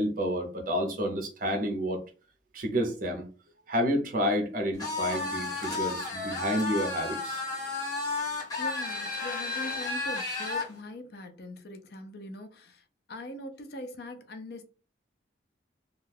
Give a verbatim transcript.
willpower, but also understanding what triggers them. Have you tried identifying the triggers behind your habits? Yeah, actually, I have been trying to observe my patterns. For example, you know, I notice I snack unnecessarily